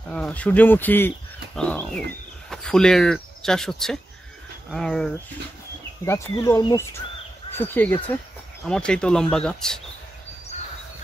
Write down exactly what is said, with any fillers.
সূর্যমুখী ফুলের চাষ হচ্ছে। আর গাছগুলো অলমোস্ট শুকিয়ে গেছে, আমার চাইতেও লম্বা গাছ।